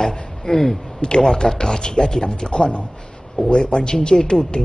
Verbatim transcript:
嗯，你叫我甲加持啊，一人一款哦。有诶完成这拄定